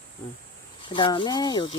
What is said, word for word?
그 다음에 여기